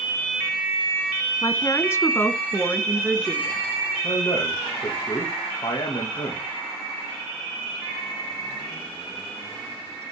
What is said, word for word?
My parents were both born in Virginia. Hello, Siegfried. I am an Ernst.